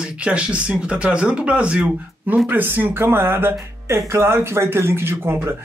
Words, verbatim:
que a X cinco está trazendo para o Brasil num precinho camarada, é claro que vai ter link de compra